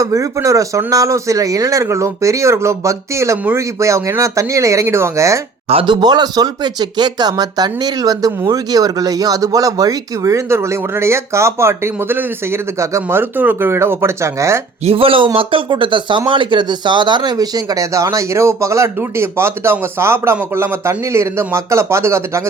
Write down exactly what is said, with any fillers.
விழிப்புணர்வை சொன்னாலும் சில இளைஞர்களும் பெரியவர்களும் பக்தியில மூழ்கி போய் அவங்க என்ன தண்ணியில இறங்கிடுவாங்க. அதுபோல சொல் பேச்சை கேட்காம தண்ணீரில் வந்து மூழ்கியவர்களையும் அதுபோல வழிக்கு விழுந்தவர்களையும் உடனடியாக காப்பாற்றி முதலுதவி செய்யறதுக்காக மருத்துவ குழுவிடம் ஒப்படைச்சாங்க. இவ்வளவு மக்கள் கூட்டத்தை சமாளிக்கிறது சாதாரண விஷயம் கிடையாது. ஆனா இரவு பகலா டியூட்டியை பார்த்துட்டு அவங்க சாப்பிடாம கொள்ளாம தண்ணியில இருந்து மக்களை பாதுகாத்துட்டாங்க.